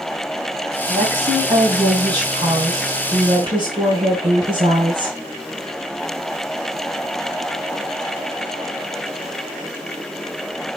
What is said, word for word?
Alexei Alexandrovich paused and rubbed his forehead and his eyes.